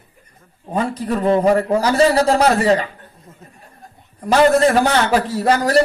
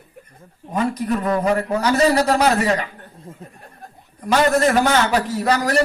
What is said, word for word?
ওখান কি করবো আমি জানি না তোর মারা থেকে মারা মা কি আমি